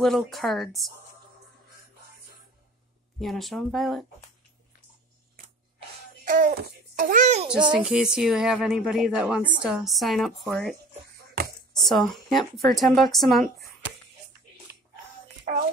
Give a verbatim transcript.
little cards. You want to show them, Violet? Um, I Just in case you have anybody that wants to sign up for it. So, yep, for ten bucks a month.